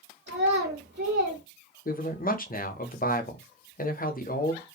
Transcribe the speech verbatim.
We've learned much now of the Bible and of how the Old